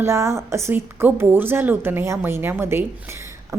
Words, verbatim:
मला असं इतकं बोर झालं होतं ना ह्या महिन्यामध्ये.